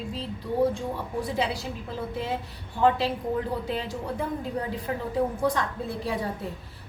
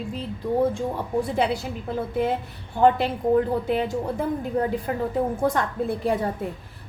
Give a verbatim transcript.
भी दो जो अपोजिट डायरेक्शन पीपल होते हैं, हॉट एंड कोल्ड होते हैं, जो एकदम डिफरेंट होते हैं, उनको साथ में लेके आ जाते हैं।